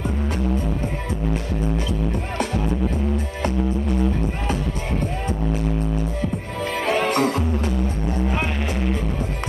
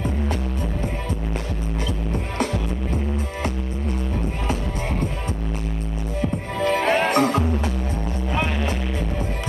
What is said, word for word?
(no speech)